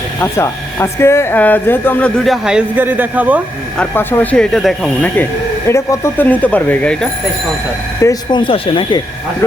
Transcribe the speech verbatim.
আচ্ছা, আজকে যেহেতু আমরা দুইটা হাইস গাড়ি দেখাবো আর পাশাপাশি এটা দেখাবো নাকি, এটা কততে নিতে পারবে গাড়িটা? তেইশ পঞ্চাশে নাকি?